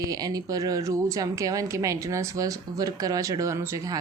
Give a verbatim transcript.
એની પર રોજ આમ કહેવાય ને કે મેન્ટેનન્સ વર્ક કરવા ચડવાનું છે કે હા